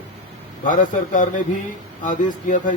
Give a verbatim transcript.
भारत सरकार ने भी आदेश किया था